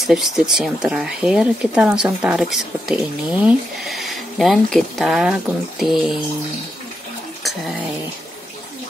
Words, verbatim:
slip stitch yang terakhir kita langsung tarik seperti ini dan kita gunting. Oke,